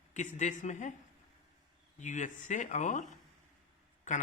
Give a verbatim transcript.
किस देश में है? यूएसए और